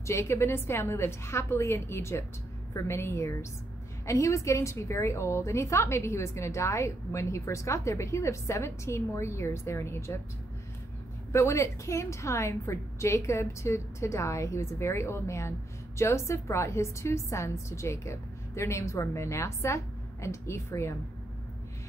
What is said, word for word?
Jacob and his family lived happily in Egypt for many years. And he was getting to be very old, and he thought maybe he was going to die when he first got there, but he lived seventeen more years there in Egypt. But when it came time for Jacob to, to die, he was a very old man, Joseph brought his two sons to Jacob. Their names were Manasseh and Ephraim.